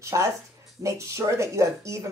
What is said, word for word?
chest. Make sure that you have even